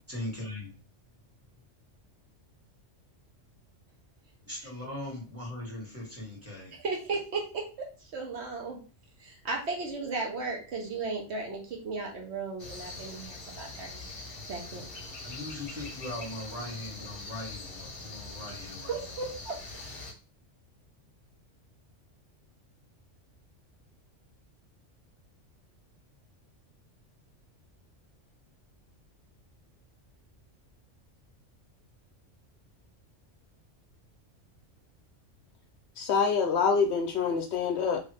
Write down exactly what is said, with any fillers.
ten K. Shalom, one hundred fifteen K. Shalom. I figured you was at work because you ain't threatening to kick me out the room and I've been here for about thirty seconds. I usually kick you out with my right hand, but I'm right hand. I'm right hand right now. Saya Lolly been trying to stand up.